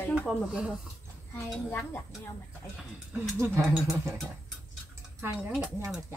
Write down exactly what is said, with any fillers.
Nó con mà kia thôi. Hai em gắn gặp nhau mà chạy. Hai gắn gặp nhau mà chạy.